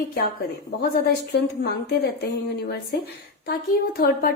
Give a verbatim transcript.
क्या करें, बहुत ज्यादा स्ट्रेंथ मांगते रहते हैं यूनिवर्स से ताकि वो थर्ड पार्टी